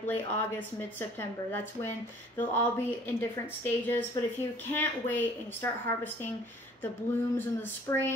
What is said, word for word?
late August, mid-September. That's when they'll all be in different stages. But if you can't wait and you start harvesting the blooms in the spring,